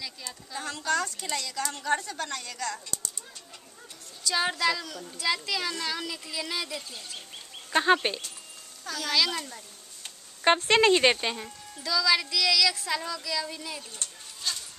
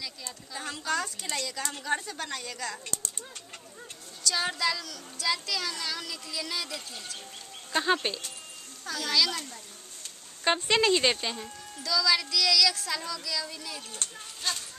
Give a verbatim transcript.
तो हम कहाँ से खिलाइएगा, हम घर से बनाइएगा। चार दाल जाते हैं ना आने के लिए नहीं देते हैं। कहाँ पे? आंगनबाड़ी। कब से नहीं देते हैं? दो बार दिए, एक साल हो गया, अभी नहीं दिए।